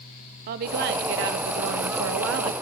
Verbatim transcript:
I'll be glad to get out of the zone for a while.